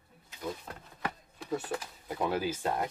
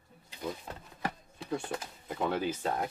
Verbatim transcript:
Super ça. Fait qu'on a des sacs.